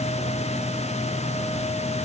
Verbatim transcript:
(no speech)